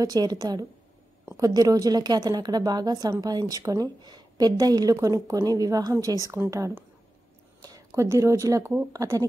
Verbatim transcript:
చేరుతాడు. కొద్ది రోజులకి అతను అక్కడ బాగా సంపాదించుకొని పెద్ద ఇల్లు కొనుక్కొని వివాహం చేసుకుంటాడు. కొద్ది రోజులకు అతని